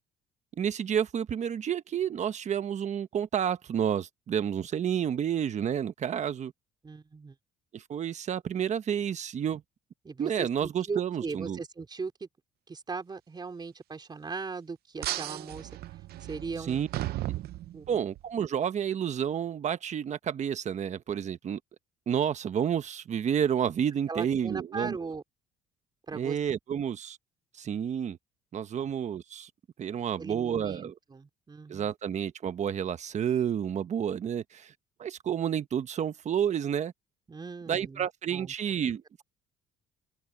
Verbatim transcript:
E nesse dia foi o primeiro dia que nós tivemos um contato, nós demos um selinho, um beijo, né, no caso. Uhum. E foi essa a primeira vez e eu E você né, nós sentiu o gostamos quê? um do Você sentiu que que estava realmente apaixonado, que aquela moça seria um Sim. uhum. Bom, como jovem a ilusão bate na cabeça, né, por exemplo, "Nossa, vamos viver uma vida Aquela cena inteiro, vamos" parou, pra você. É, vamos sim, nós vamos ter uma Aquele boa momento. Uhum. exatamente, uma boa relação, uma boa, né, mas como nem tudo são flores, né, daí Hum, pra conta. frente